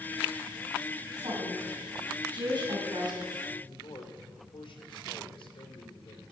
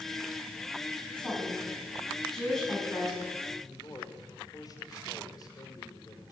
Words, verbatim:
five. Jewish exile.